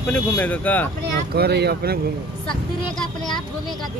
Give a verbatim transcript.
अपने घूमेगा का? करे अपने घूमे, शक्ति रहेगा अपने आप घूमेगा।